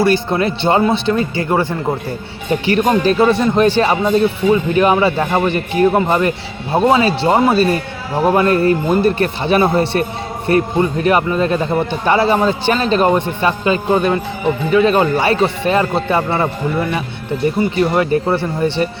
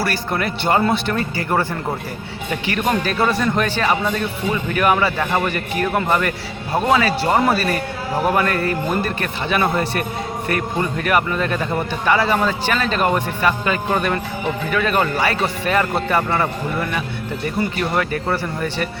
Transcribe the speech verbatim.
ইসকনে Janmashtami decoration করতে। তা কীরকম ডেকোরেশন হয়েছে আপনাদেরকে ফুল ভিডিও আমরা দেখাবো, যে কীরকমভাবে ভগবানের জন্মদিনে ভগবানের এই মন্দিরকে সাজানো হয়েছে, সেই ফুল ভিডিও আপনাদেরকে দেখাবো। তো তার আগে আমাদের চ্যানেলটাকে অবশ্যই সাবস্ক্রাইব করে দেবেন ও ভিডিওটাকে লাইক ও শেয়ার করতে আপনারা ভুলবেন না। তো দেখুন কীভাবে ডেকোরেশন হয়েছে।